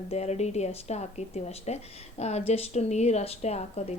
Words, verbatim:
ಎರಡು ಇಡಿ ಅಷ್ಟೇ ಹಾಕಿರ್ತೀವಿ ಅಷ್ಟೇ, ಜಸ್ಟ್ ನೀರು ಅಷ್ಟೇ ಹಾಕೋದು.